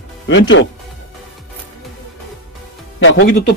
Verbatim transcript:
왼쪽. 야, 거기도 또